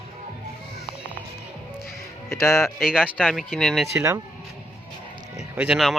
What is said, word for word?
এটা এই গাছটা আমি কিনে এনেছিলাম, ওই জন্য আমার